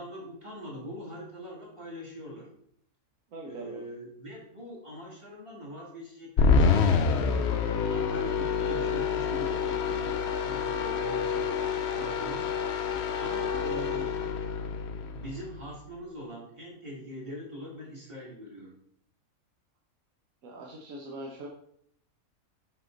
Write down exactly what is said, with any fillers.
utanmadan Google haritalarla paylaşıyorlar. Tabii tabii. Ee, ve bu amaçlarından da vazgeçecekler. Bizim hasmımız olan en tehlikeli devlet olarak ben İsrail görüyorum. Ya açıkçası ben çok